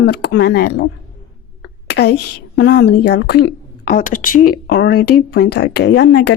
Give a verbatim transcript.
ምርቁመና ያለው ቀይ ምናምን ይያልኩኝ አውጥቼ ኦሬዲ ፖይንት አድርጌ ያን ነገር